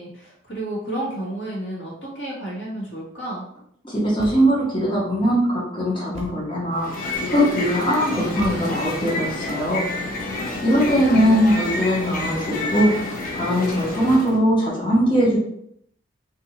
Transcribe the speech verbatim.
그리고 그런 경우에는 어떻게 관리하면 좋을까? 집에서 식물을 기르다 보면 가끔 작은 벌레나 흙 위에 하얀 곰팡이가 나올 때가 있어요. 이럴 때는 물을 많이 주고 바람이 잘 통하도록 자주 환기해